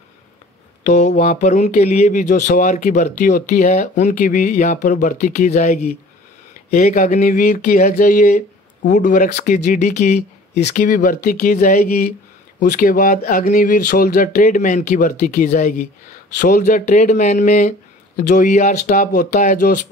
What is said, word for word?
तो वहाँ पर उनके लिए भी जो सवार की भर्ती होती है उनकी भी यहाँ पर भर्ती की जाएगी। एक अग्निवीर की है जो ये वुड वर्क्स की जीडी की, इसकी भी भर्ती की जाएगी। उसके बाद अग्निवीर सोल्जर ट्रेडमैन की भर्ती की जाएगी। सोल्जर ट्रेडमैन में जो ईआर स्टाफ होता है, जो